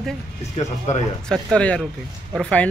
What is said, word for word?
इसके सत्तर हजार सत्तर हजार रुपये और फाइनल